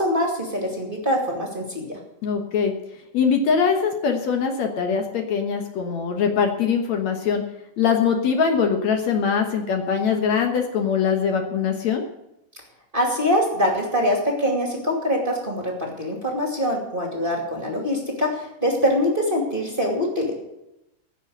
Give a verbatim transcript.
personas si se les invita de forma sencilla. Ok. Invitar a esas personas a tareas pequeñas como repartir información, ¿las motiva a involucrarse más en campañas grandes como las de vacunación? Así es, darles tareas pequeñas y concretas como repartir información o ayudar con la logística les permite sentirse útiles